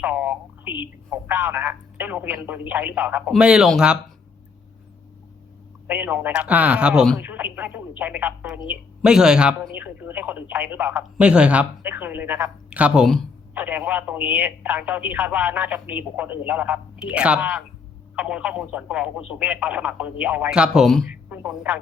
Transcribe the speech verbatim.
สองสี่หกเก้านะฮะได้ลงทะเบียนเบอร์นี้ใช้หรือเปล่าครับผมไม่ได้ลงครับไม่ได้ลงนะครับอ่าครับผมเคยซื้อซิมให้ผู้อื่นใช้ไหมครับเบอร์นี้ไม่เคยครับเบอร์นี้เคยซื้อให้คนอื่นใช้หรือเปล่าครับไม่เคยครับไม่เคยเลยนะครับครับผมแสดงว่าตรงนี้ทางเจ้าที่คาดว่าน่าจะมีบุคคลอื่นแล้วล่ะครับที่แอบอ้างขโมยข้อมูลส่วนตัวของคุณสุเมธมาสมัครเบอร์นี้เอาไว้ครับผมซึ่งตรงนี้ทาง